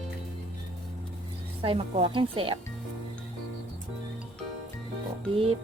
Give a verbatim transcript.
ใส่มะกอกแห้งแสบมะกอกดิบ